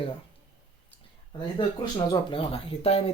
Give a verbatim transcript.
आता इथं कृष्णा झोपला बघा, ही ताई